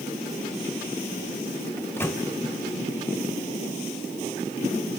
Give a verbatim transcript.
(no speech)